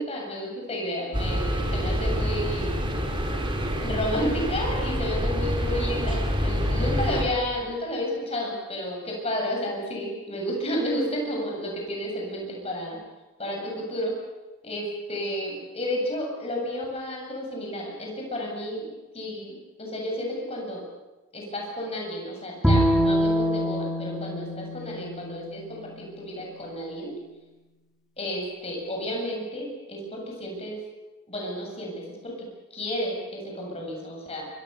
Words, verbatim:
Sa me gusta esa idea, me se me hace muy romántica y se me hace muy, muy linda. N nunca la había nunca la había escuchado, pero qué padre, o sea, sí, me gusta me gusta como lo que tienes en mente para para tu futuro. Este, y de hecho, lo mío va algo similar. Es que para mí, sí, o sea, yo siento que cuando estás con alguien, o sea, ya no hablemos de boda, pero cuando estás con alguien, cuando decides compartir tu vida con alguien, este, obviamente es porque sientes, bueno, no sientes, es porque quieres ese compromiso, o sea,